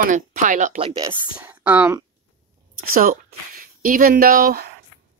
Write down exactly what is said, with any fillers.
and pile up like this. Um, so even though